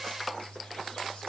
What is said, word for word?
(no speech)